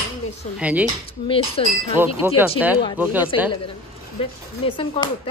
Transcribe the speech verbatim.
है जी। मेसन, हाँ, वो, वो क्या होता है? वो क्या होता है? मेसन कौन होता है?